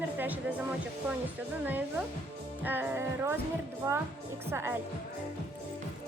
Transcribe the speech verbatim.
Теж іде замочок повністю донизу, розмір два ікс ель.